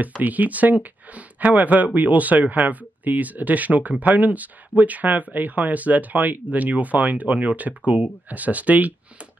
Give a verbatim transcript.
with the heatsink. However, we also have these additional components which have a higher Z height than you will find on your typical S S D.